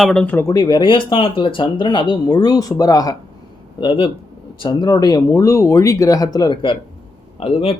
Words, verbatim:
இடம் சொல்லக்கூடிய விரயஸ்தானத்தில் சந்திரன், அது முழு சுபராக, அதாவது சந்திரனுடைய முழு ஒளி கிரகத்தில் இருக்கார். அதுவுமே